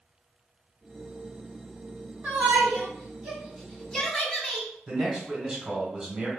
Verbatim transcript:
Who are you? Get, get away from me! The next witness called was Mayor